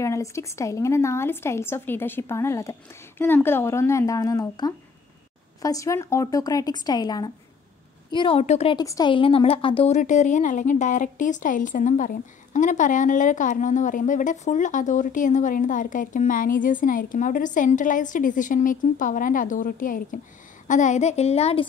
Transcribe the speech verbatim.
Journalistic style. ഇങ്ങനെ നാല് styles of ലീഡർഷിപ്പാണ് ഉള്ളത്. ഇനി നമുക്കിത് ഓരോന്നും എന്താണെന്ന് നോക്കാം. ഫസ്റ്റ് വൺ ഓട്ടോക്രാറ്റിക് സ്റ്റൈലാണ്. ഈ ഒരു ഓട്ടോക്രാറ്റിക് സ്റ്റൈലിനെ നമ്മൾ അതോറിറ്റേറിയൻ അല്ലെങ്കിൽ ഡയറക്റ്റീവ് സ്റ്റൈൽസ് എന്നും പറയും. അങ്ങനെ പറയാനുള്ളൊരു കാരണം എന്ന് പറയുമ്പോൾ ഇവിടെ ഫുൾ അതോറിറ്റി എന്ന് പറയുന്നത് ആർക്കായിരിക്കും? മാനേജേഴ്സിനായിരിക്കും. അവിടെ ഒരു centralised decision making power and authority ആയിരിക്കും. അതായത് എല്ലാ ഡിസിഷൻ